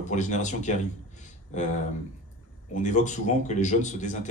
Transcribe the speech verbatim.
Pour les générations qui arrivent, euh, on évoque souvent que les jeunes se désintéressent